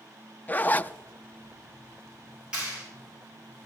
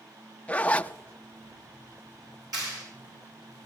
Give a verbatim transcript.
(no speech)